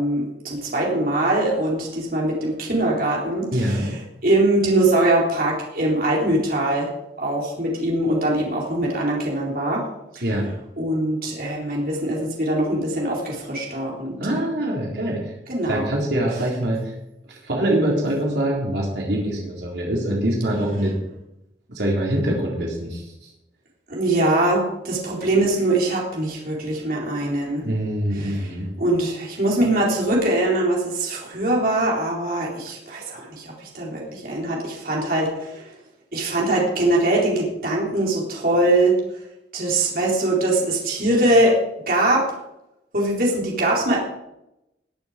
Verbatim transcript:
zum zweiten Mal und diesmal mit dem Kindergarten ja. im Dinosaurierpark im Altmühltal auch mit ihm und dann eben auch noch mit anderen Kindern war. Ja. Und äh, mein Wissen ist jetzt wieder noch ein bisschen aufgefrischter. Und, ah, geil. Genau. Dann kannst du ja vielleicht mal voller Überzeugung sagen, was dein Lieblingsdinosaurier ist und diesmal noch mit, sag ich mal, Hintergrundwissen. Ja, das Problem ist nur, ich habe nicht wirklich mehr einen. Mhm. Und ich muss mich mal zurückerinnern, was es früher war, aber ich weiß auch nicht, ob ich da wirklich einen hatte. Ich fand halt, ich fand halt generell den Gedanken so toll, dass, weißt du, dass es Tiere gab, wo wir wissen, die gab es mal